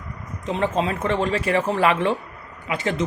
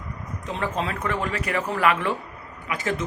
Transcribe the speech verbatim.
তোমরা কমেন্ট করে বলবে কীরকম লাগলো আজকে